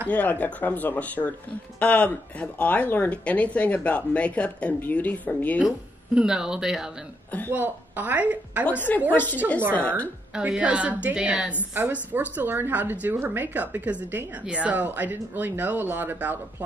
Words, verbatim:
Yeah, I got crumbs on my shirt. Um, have I learned anything about makeup and beauty from you? No, they haven't. Well, I I what was forced to learn oh, because yeah. of dance. dance. I was forced to learn how to do her makeup because of dance. Yeah. So I didn't really know a lot about applying